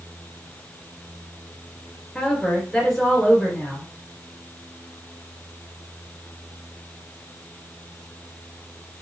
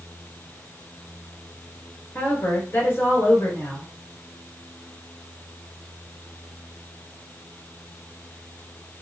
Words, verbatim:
However, that is all over now.